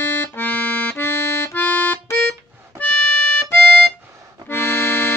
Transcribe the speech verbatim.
(no speech)